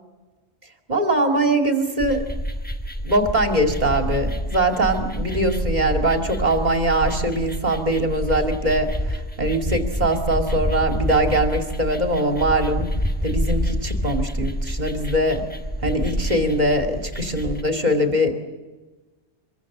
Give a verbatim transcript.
Vallahi Almanya gezisi boktan geçti abi. Zaten biliyorsun yani ben çok Almanya aşığı bir insan değilim. Özellikle hani yüksek lisanstan sonra bir daha gelmek istemedim ama malum de bizimki çıkmamıştı yurt dışına. Biz de hani ilk şeyinde çıkışında şöyle bir